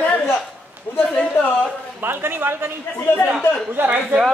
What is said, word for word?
Puja centre balcony balcony Puja centre Puja right side